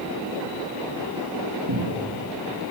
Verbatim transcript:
(no speech)